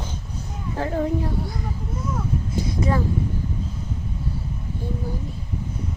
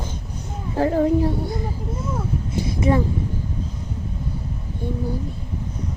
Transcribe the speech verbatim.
Lolo niya. Lang. Eh, mami.